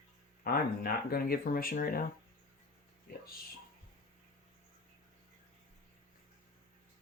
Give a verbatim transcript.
I'm not going to give permission right now. Yes.